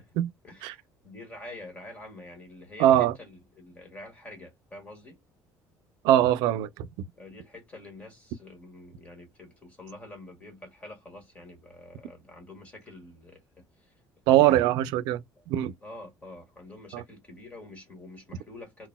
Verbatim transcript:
دي الرعاية الرعاية العامة، يعني اللي هي اه الحتة ال- ال- الرعاية الحرجة، فاهم قصدي؟ اه اه فاهمك. آه، دي الحتة اللي الناس أم، يعني بت- بتوصل لها لما بيبقى الحالة خلاص، يعني بقى بقى عندهم مشاكل طوارئ كبيرة. او حاجه شويه كده. مم. اه اه عندهم آه. مشاكل كبيرة ومش ومش محلولة في كذا